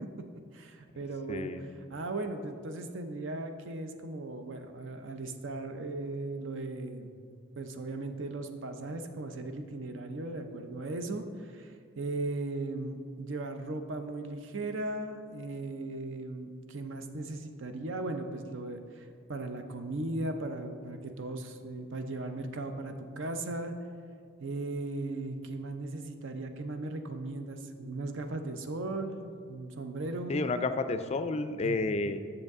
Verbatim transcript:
Pero bueno, Sí. ah, bueno, pues entonces tendría que es como, bueno, a- alistar eh, lo de, pues obviamente los pasajes, como hacer el itinerario de acuerdo a eso, eh, llevar ropa muy ligera, eh, ¿qué más necesitaría? Bueno, pues lo de- para la comida, para, para que todos, eh, para llevar mercado para tu casa. Eh, ¿qué más necesitaría? ¿Qué más me recomiendas? ¿Unas gafas de sol? ¿Un sombrero? Sí, unas gafas de sol, eh,